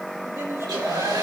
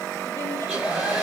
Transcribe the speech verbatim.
(no speech)